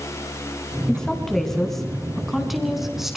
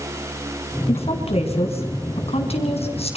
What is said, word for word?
In some places, a continuous